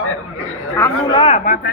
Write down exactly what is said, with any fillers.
Alhamdulillah.